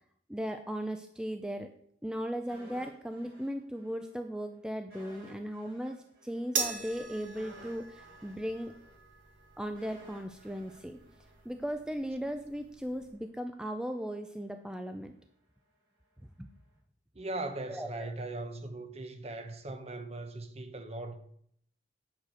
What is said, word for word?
their honesty, their knowledge, and their commitment towards the work they are doing, and how much change are they able to bring on their constituency. Because the leaders we choose become our voice in the parliament. Yeah, that's right. I also noticed that some members speak a lot